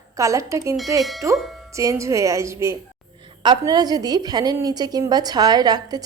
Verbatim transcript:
কালারটা কিন্তু একটু চেঞ্জ হয়ে আসবে। আপনারা যদি ফ্যানের নিচে কিংবা ছায়ায় রাখতে